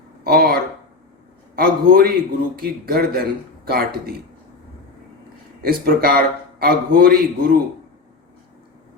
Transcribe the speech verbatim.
और अघोरी गुरु की गर्दन काट दी। इस प्रकार अघोरी गुरु